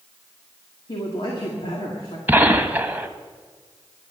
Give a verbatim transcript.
He would like it better if I